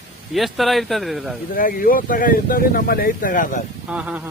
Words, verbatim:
ಎಷ್ಟ್ ತರ ಇರ್ತದ್ರಿ ಇದ್ರಾಗ? ಇದ್ರಾಗ ಏಳು ತಗ ಇರ್ತಾವ್ರಿ, ನಮ್ಮಲ್ಲಿ ಐದ್ ತಗ ಅದ.